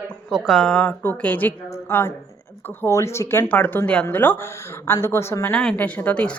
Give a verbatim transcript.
ఒక two KG whole chicken పడుతుంది అందులో. అందుకోసమైనా ఇంటెన్షన్తో తీసుకున్నాను.